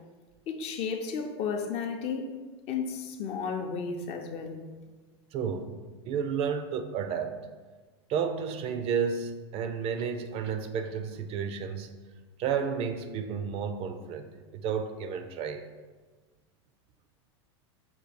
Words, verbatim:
It shapes your personality in small ways as well. True, you learn to adapt, talk to strangers, and manage unexpected situations. Travel makes people more confident without even trying.